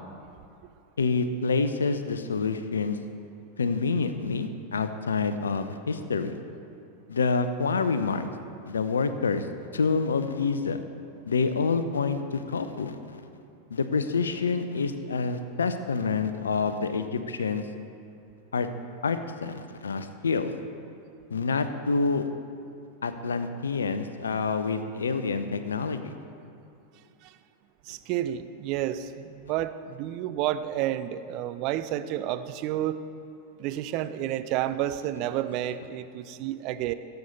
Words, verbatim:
It places the solutions conveniently outside of history. The quarry marks, the workers' tomb of Giza, they all point to Khufu. The precision is a testament of the Egyptians' art, artisans' uh, skill, not to Atlanteans uh, with alien technology. Skill, yes, but do you what and uh, why such a obscure precision in a chambers never made it to see again?